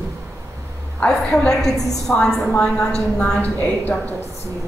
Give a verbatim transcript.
I've collected these finds in my nineteen ninety-eight doctoral thesis.